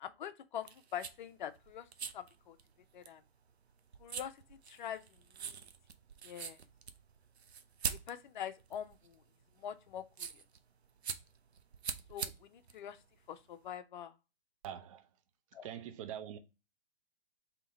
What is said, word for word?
I'm going to conclude by saying that curiosity can be cultivated, and curiosity thrives in unity. Yeah. A person that is humble is much more curious. So we need curiosity for survival. Ah, thank you for that one.